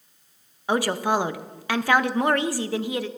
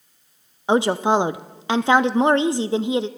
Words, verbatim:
Ojo followed, and found it more easy than he had